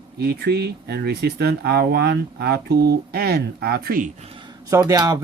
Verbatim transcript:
E three and resistance R one, R two, and R three. So they are